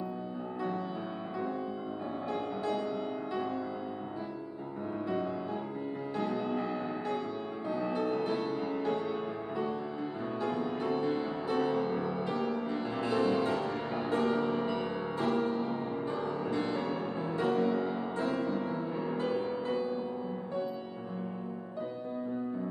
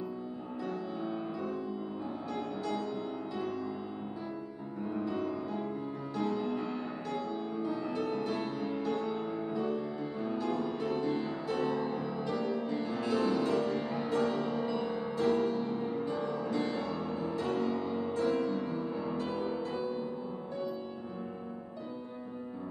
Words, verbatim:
(no speech)